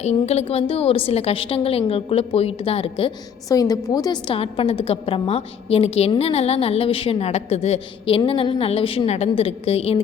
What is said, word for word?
எங்களுக்கு வந்து ஒரு சில கஷ்டங்கள் எங்களுக்குள்ளே போயிட்டு தான் இருக்குது. ஸோ இந்த பூஜை ஸ்டார்ட் பண்ணதுக்கப்புறமா எனக்கு என்னென்னலாம் நல்ல விஷயம் நடக்குது, என்னென்னலாம் நல்ல விஷயம் நடந்திருக்கு, எனக்கு